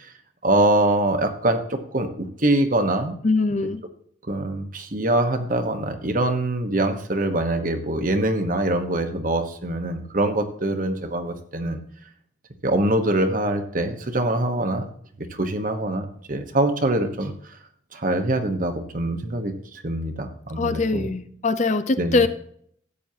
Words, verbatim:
어 약간 쪼끔 웃기거나 이제 음. 쪼끔 비하한다거나 이런 뉘앙스를 만약에 뭐 예능이나 이런 거에서 넣었으면은 그런 것들은 제가 봤을 때는 되게 업로드를 할 때 수정을 하거나 되게 조심하거나 이제 사후 처리를 좀 잘 해야 된다고 좀 생각이 듭니다. 아 아무래도 네. 맞아요. 어쨌든 네네.